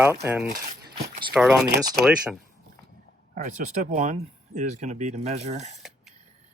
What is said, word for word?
out and start on the installation. All right, so step one is going to be to measure